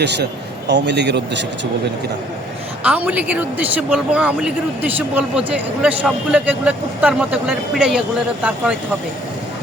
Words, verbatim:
আওয়ামী লীগের উদ্দেশ্যে কিছু বলবেন কিনা? আওয়ামী লীগের উদ্দেশ্যে বলবো আওয়ামী লীগের উদ্দেশ্যে বলবো যে এগুলো সবগুলোকে এগুলো কুত্তার মতো এগুলো পিড়াইয়া এগুলো দাঁড় করাইতে হবে।